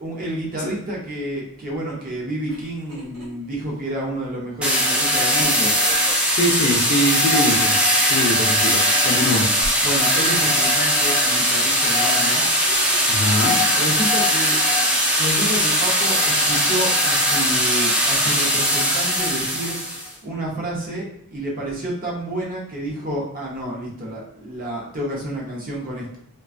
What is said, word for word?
un, el guitarrista que, que, bueno, que B B King dijo que era uno de los mejores guitarristas del mundo. Sí, sí, sí, sí, sí, sí, continúa. Bueno, él es un guitarrista de la banda. Resulta que resulta que Papo escuchó a su, a su representante decir una frase y le pareció tan buena que dijo, ah no, listo, la, la, tengo que hacer una canción con esto.